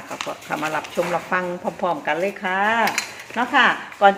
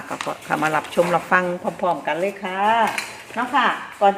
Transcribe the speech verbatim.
ก็เข้ามารับชมรับฟังพร้อมๆกันเลยค่ะเนาะค่ะก่อน